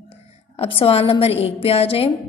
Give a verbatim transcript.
अब सवाल नंबर एक पे आ जाए।